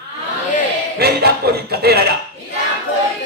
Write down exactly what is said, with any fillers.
Amin. Hindi lang po yung katera na.